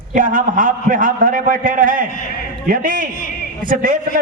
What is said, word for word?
क्या हम हाथ पे हाथ धरे बैठे रहे? यदि इस देश में